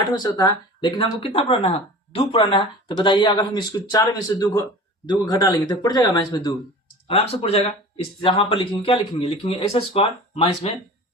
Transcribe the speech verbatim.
हो सकता है, लेकिन हमको कितना पुराना है, दो पुराना है। तो बताइए अगर हम इसको चार में से दो दो को घटा लेंगे तो पड़ जाएगा माइनस में दो, आराम से पड़ जाएगा। इस यहाँ पर लिखेंगे क्या लिखेंगे, लिखेंगे एस स्क्वायर माइनस में